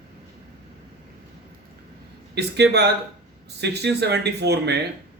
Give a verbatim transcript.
इसके बाद sixteen seventy four में